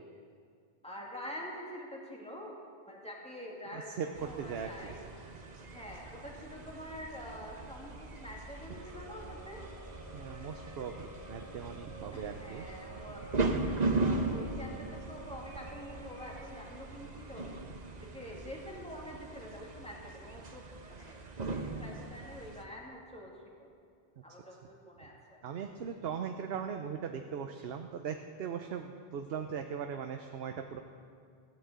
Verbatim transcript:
আর Ryan যে ছেলেটা ছিল, মানে যাকে যার সেভ করতে যায় আর কি। হ্যাঁ, ওটা ছিল তোমার সম্ভবত ম্যাট ডেমন ছিল না ওর মধ্যে? মোস্ট প্রবাবলি ম্যাট ডেমনই হবে আর কি। ওই ক্যারেক্টারটা তো অনেক আগে মুভি ওরা আছে, আমি যখন ছিল যে জেসন বোর্নের যে ছেলেটা ওই তো ম্যাট ডেমন, ও তো ওই রায়ান হচ্ছে ও ছিল। আমি অ্যাকচুয়ালি টম হ্যাঙ্কের কারণে মুভিটা দেখতে বসছিলাম, তো দেখতে বসে বুঝলাম যে একেবারে মানে সময়টা পুরো